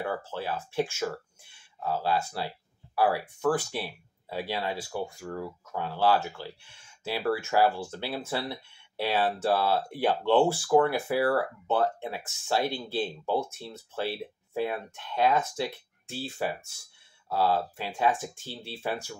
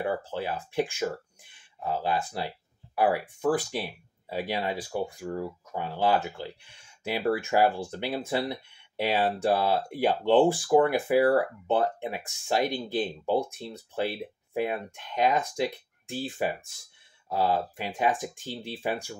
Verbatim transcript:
at our playoff picture uh, last night. All right, first game. Again, I just go through chronologically. Danbury travels to Binghamton, and uh, yeah, low-scoring affair, but an exciting game. Both teams played fantastic defense, uh, fantastic team defense